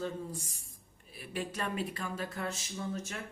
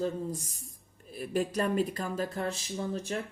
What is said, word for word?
beklenmedik anda karşılanacak.